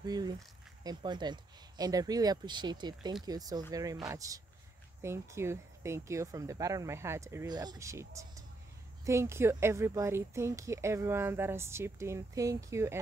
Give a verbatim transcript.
really important, and I really appreciate it. Thank you so very much. Thank you, thank you from the bottom of my heart. I really appreciate it. Thank you, everybody. Thank you, everyone that has chipped in. Thank you. And